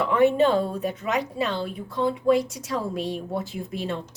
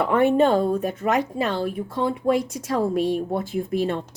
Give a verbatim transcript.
I know that right now you can't wait to tell me what you've been up